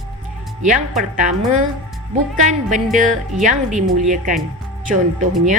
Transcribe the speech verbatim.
Yang pertama, bukan benda yang dimuliakan. Contohnya,